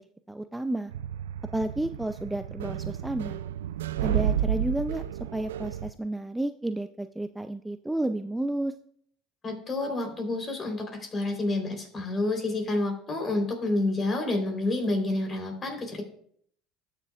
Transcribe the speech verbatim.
kita utama, apalagi kalau sudah terbawa suasana. Ada cara juga nggak supaya proses menarik ide ke cerita inti itu lebih mulus? Atur waktu khusus untuk eksplorasi bebas, lalu sisihkan waktu untuk meninjau dan memilih bagian yang relevan ke cerita.